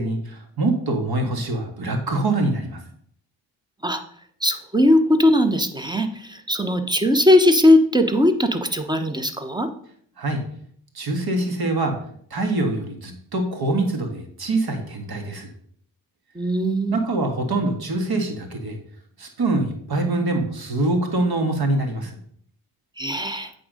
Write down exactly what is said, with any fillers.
にもっと重い星はブラックホールになります。あ、そういうことなんですね。その中性子星ってどういった特徴があるんですか？はい。中性子星は太陽よりずっと高密度で小さい天体です。うーん。中はほとんど中性子だけで、スプーン一杯分でも数億トンの重さになります。ええ。